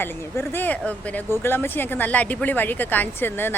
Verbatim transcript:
അല്ലെങ്കിൽ വെറുതെ പിന്നെ ഗൂഗിൾ അമ്മച്ചി ഞങ്ങൾക്ക് നല്ല അടിപൊളി വഴിയൊക്കെ കാണിച്ചു തന്ന്